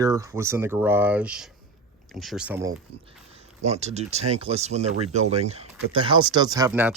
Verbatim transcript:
Here was in the garage. I'm sure someone will want to do tankless when they're rebuilding, but the house does have natural